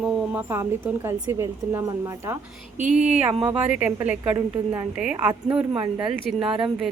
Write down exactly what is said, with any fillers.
మా ఫ్యామిలీతో కలిసి వెళ్తున్నాం అనమాట. ఈ అమ్మవారి టెంపుల్ ఎక్కడ ఉంటుందంటే అత్నూర్ మండల్ జిన్నారం